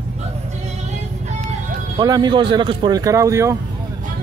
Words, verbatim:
Hola amigos de Locos por el Car Audio.